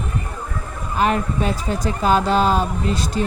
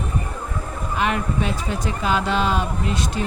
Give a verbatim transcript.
আর প্যাচ প্যাচে কাদা, বৃষ্টি